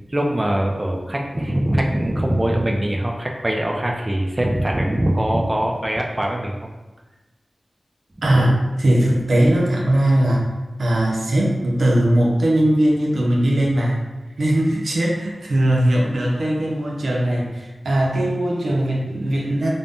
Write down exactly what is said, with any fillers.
Lúc mà ở khách khách không mua cho mình thì họ khách bay áo khác thì sếp phản ứng có có cái gắt quá với mình không? À thì thực tế nó thẳng ra là à, sếp từ một cái nhân viên như tụi mình đi lên mà, nên sếp thừa hiểu được cái cái môi trường này, à, cái môi trường Việt Việt Nam